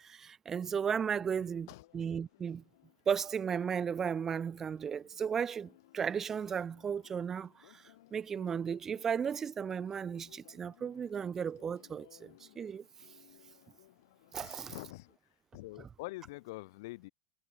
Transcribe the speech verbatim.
And so why am I going to be, be busting my mind over a man who can't do it? So why should traditions and culture now make it mandatory? If I notice that my man is cheating, I'll probably go and get a boy toy too. Excuse you. So, what do you think of ladies?